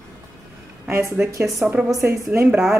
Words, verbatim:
Essa daqui é só pra vocês lembrarem.